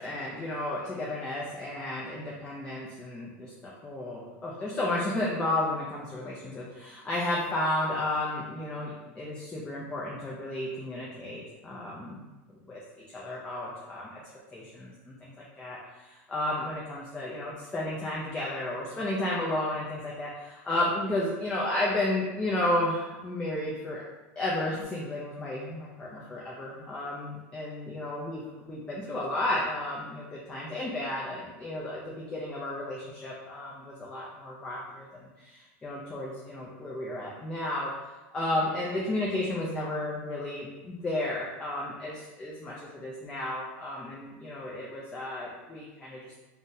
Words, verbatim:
and, you know, togetherness and independence and just the whole oh, there's so much involved when it comes to relationships. I have found, um, you know, it is super important to really communicate um, with each other about um, expectations and things like that. Um, when it comes to, you know, spending time together or spending time alone and things like that. Um, because, you know, I've been, you know, married for ever, it seems like with my my partner forever. Um, and you know, we've we've been through a lot, um, you know, good times and bad. And you know, the, the beginning of our relationship um was a lot more rockier than, you know, towards, you know, where we are at now. Um, and the communication was never really there um as as much as it is now. Um, and you know, it was uh we kind of just